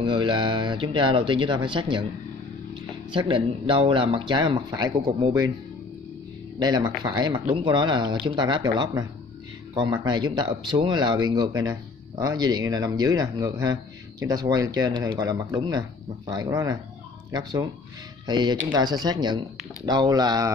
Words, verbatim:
Mọi người là chúng ta đầu tiên chúng ta phải xác nhận xác định đâu là mặt trái và mặt phải của cục mô pin. Đây là mặt phải, mặt đúng của nó là chúng ta ráp vào lốc nè, còn mặt này chúng ta ụp xuống là bị ngược này nè, đó dây điện này là nằm dưới nè, ngược ha. Chúng ta sẽ quay lên trên thì gọi là mặt đúng nè, mặt phải của nó nè, ráp xuống. Thì chúng ta sẽ xác nhận đâu là